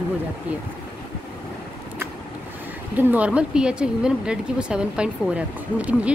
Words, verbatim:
हो जाती है। जो नॉर्मल पीएच है ह्यूमन ब्लड की वो सेवन पॉइंट फोर है, लेकिन ये